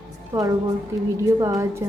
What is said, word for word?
পরবর্তী ভিডিও পাওয়ার জন্য।